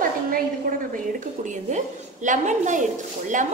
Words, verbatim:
பாத்தீங்கன்னா இது கூட நம்ம எடுக்கக்கூடியது லெமன் தான் எடுத்துக்கோம். லெமன்